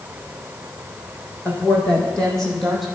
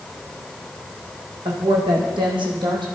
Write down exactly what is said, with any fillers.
A fourth at Benson Darts